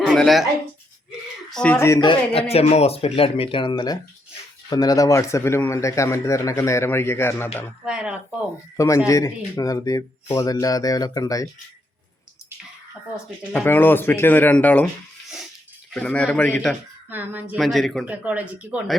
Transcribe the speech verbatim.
ഇന്നലെ ഷിജിന്റെ അച്ഛമ്മ ഹോസ്പിറ്റലിൽ അഡ്മിറ്റ് ആണ് ഇന്നലെ. അപ്പൊ ഇന്നലെ അതാ വാട്സാപ്പിലും എന്റെ കമന്റ് തരണൊക്കെ നേരം വൈകിയ കാരണം അതാണ്. ഇപ്പൊ മഞ്ചേരി നിർത്തി പോതല്ല അതേപോലൊക്കെ ഉണ്ടായി. അപ്പൊ ഞങ്ങൾ ഹോസ്പിറ്റലിൽ നിന്ന് രണ്ടാളും പിന്നെ നേരം വൈകിട്ടാ മഞ്ചേരി കൊണ്ട്